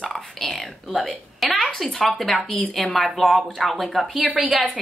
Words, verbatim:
off and love it. And I actually talked about these in my vlog, which I'll link up here for you guys.